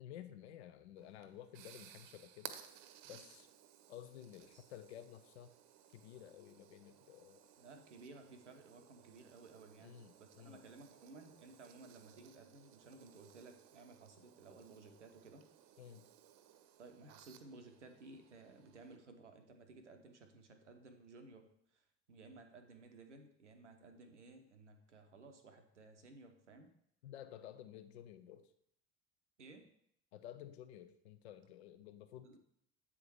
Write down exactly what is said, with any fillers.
مية في المية انا واخد بالي من حاجه شبه كده. بس قصدي ان حتى الجاب نفسها كبيره قوي ما بين ال لا كبيرة، في فرق رقم كبير قوي قوي يعني. مم. بس انا بكلمك عموما، انت عموما لما تيجي تقدم، مش انا كنت قلت لك اعمل حصيله الاول بروجكتات وكده. مم. طيب ما حصيله البروجكتات دي آه، بتعمل خبره. انت لما تيجي تقدم مش هت- مش هتقدم جونيور، يا اما هتقدم ميد ليفل، يا اما هتقدم ايه انك آه، خلاص واحد سينيور، فاهم ده انت هتقدم جونيور برضه، ايه؟ هتقدم جونيور انت ج- المفروض